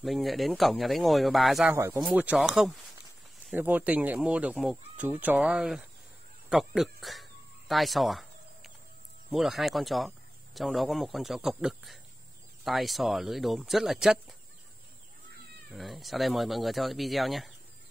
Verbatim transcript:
Mình lại đến cổng nhà đấy ngồi và bà ra hỏi có mua chó không. Thế vô tình lại mua được một chú chó cộc đực tai sò. Mua được hai con chó, trong đó có một con chó cộc đực tai sò lưỡi đốm rất là chất. Đấy, sau đây mời mọi người theo dõi video nhé.